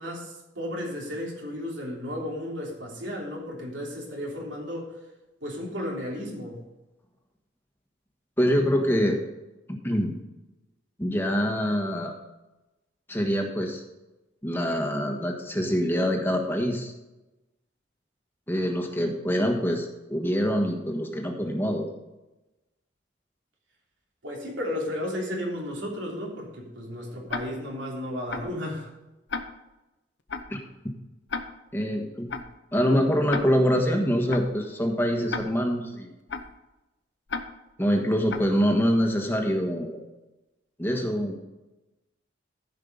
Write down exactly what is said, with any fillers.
más pobres de ser excluidos del nuevo mundo espacial, ¿no? Porque entonces se estaría formando pues un colonialismo. Pues yo creo que ya sería pues la, la accesibilidad de cada país. Eh, los que puedan pues pudieron y pues los que no pues ni modo. Pues sí, pero los fregados ahí seríamos nosotros, ¿no? Porque pues nuestro país nomás no va a dar una. Eh, a lo mejor una colaboración, no sé, pues son países hermanos y no, incluso pues no, no es necesario de eso.